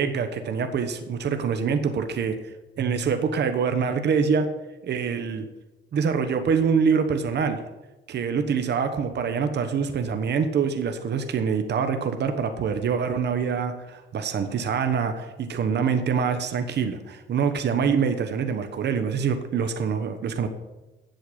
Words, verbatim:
que tenía pues mucho reconocimiento porque en su época de gobernar Grecia, él desarrolló pues un libro personal que él utilizaba como para anotar sus pensamientos y las cosas que necesitaba recordar para poder llevar una vida bastante sana y con una mente más tranquila. Uno que se llama ahí Meditaciones de Marco Aurelio, no sé si los, los, los, los